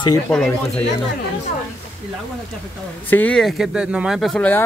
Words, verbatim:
Sí, por lo visto se llena. Sí, es que te, nomás empezó la llave.